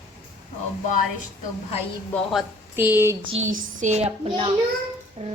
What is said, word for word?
और बारिश तो भाई बहुत तेजी से अपना